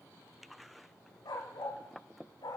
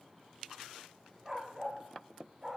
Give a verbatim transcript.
(no speech)